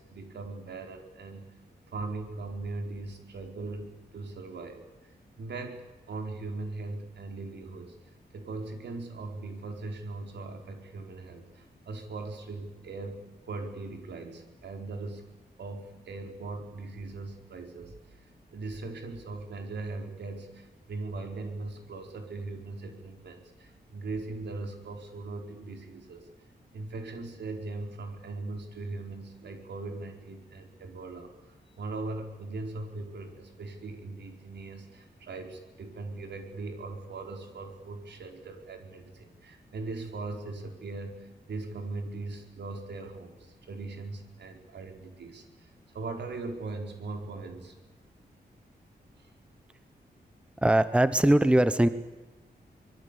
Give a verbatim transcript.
become barren and farming communities struggle to survive. Impact on human health and livelihoods. The consequence of deforestation also affect human health as forest air quality declines and the risk of airborne diseases rises. The destructions of natural habitats bring wild animals closer to human settlements, increasing the risk of zoonotic diseases. Infections that jump from animals to humans, like COVID nineteen and Ebola. Moreover, millions of people, especially indigenous tribes, depend directly on forests for food, shelter, and medicine. When these forests disappear, these communities lose their homes, traditions, and identities. So, what are your points? More points? Uh, absolutely, you are saying